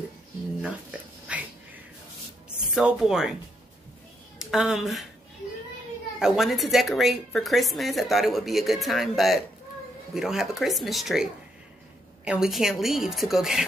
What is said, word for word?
nothing. So boring. Um, I wanted to decorate for Christmas. I thought it would be a good time, but we don't have a Christmas tree. And we can't leave to go get a